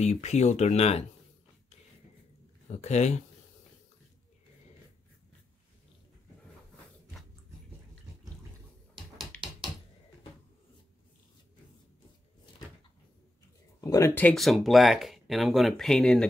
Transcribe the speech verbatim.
you peeled or not. Okay. I'm going to take some black and I'm going to paint in the